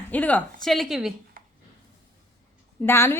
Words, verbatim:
ఇదిగో చెల్లికి ఇవి దానివి